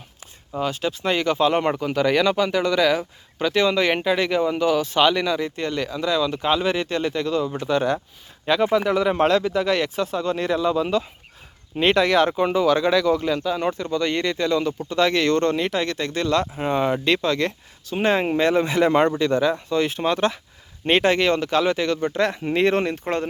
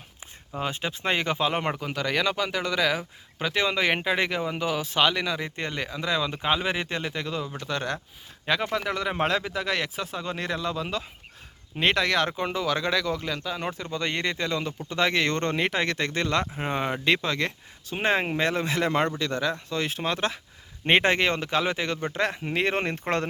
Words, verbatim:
ಸ್ಟೆಪ್ಸ್ನ ಈಗ ಫಾಲೋ ಮಾಡ್ಕೊತಾರೆ. ಏನಪ್ಪ ಅಂತ ಹೇಳಿದ್ರೆ ಪ್ರತಿಯೊಂದು ಎಂಟಡಿಗೆ ಒಂದು ಸಾಲಿನ ರೀತಿಯಲ್ಲಿ ಅಂದರೆ ಒಂದು ಕಾಲುವೆ ರೀತಿಯಲ್ಲಿ ತೆಗೆದು ಬಿಡ್ತಾರೆ. ಯಾಕಪ್ಪ ಅಂತ ಹೇಳಿದ್ರೆ ಮಳೆ ಬಿದ್ದಾಗ ಎಕ್ಸಸ್ ಆಗೋ ನೀರೆಲ್ಲ ಬಂದು ನೀಟಾಗಿ ಹರ್ಕೊಂಡು ಹೊರಗಡೆಗೆ ಹೋಗಲಿ ಅಂತ. ನೋಡ್ತಿರ್ಬೋದು ಈ ರೀತಿಯಲ್ಲಿ ಒಂದು ಪುಟ್ಟದಾಗಿ ಇವರು ನೀಟಾಗಿ ತೆಗೆದಿಲ್ಲ, ಡೀಪಾಗಿ ಸುಮ್ಮನೆ ಹಂಗೆ ಮೇಲೆ ಮೇಲೆ ಮಾಡಿಬಿಟ್ಟಿದ್ದಾರೆ. ಸೊ ಇಷ್ಟು ಮಾತ್ರ ನೀಟಾಗಿ ಒಂದು ಕಾಲುವೆ ತೆಗೆದುಬಿಟ್ರೆ ನೀರು ನಿಂತ್ಕೊಳ್ಳೋದನ್ನ